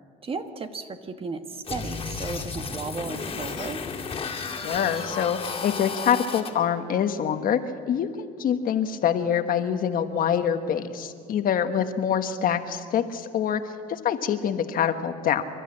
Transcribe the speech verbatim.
Do you have tips for keeping it steady so it doesn't wobble or tip over? Sure. So if your catapult arm is longer, you can keep things steadier by using a wider base, either with more stacked sticks or just by taping the catapult down.